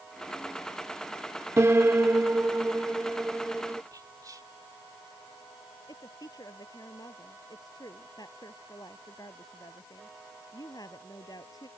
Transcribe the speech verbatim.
It's a feature of the Karamazov, it's true, that thirst for life regardless of everything. You have it, no doubt, too.